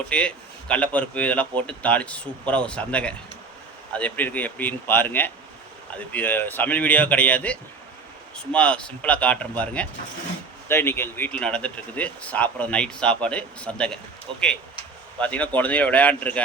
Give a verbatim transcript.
போட்டு கடலப்பருப்பு இதெல்லாம் போட்டு தாளித்து சூப்பராக ஒரு சந்தகை, அது எப்படி இருக்குது எப்படின்னு பாருங்கள். அது சமையல் வீடியோ கிடையாது, சும்மா சிம்பிளாக காட்டுறேன் பாருங்கள். இதான் இன்றைக்கி எங்கள் வீட்டில் நடந்துகிட்ருக்குது சாப்பிட்ற நைட் சாப்பாடு சந்தகை. ஓகே, பார்த்திங்கன்னா குழந்தைய விளையாண்டுருக்காங்க.